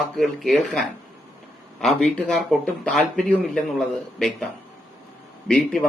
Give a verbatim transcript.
വാക്കുകൾ കേൾക്കാൻ ആ വീട്ടുകാർക്കൊട്ടും താല്പര്യവുമില്ലെന്നുള്ളത് വ്യക്തം. വീട്ടിൽ